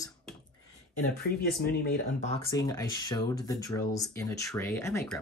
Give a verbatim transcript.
In a previous Mooney Made unboxing, I showed the drills in a tray. I might grab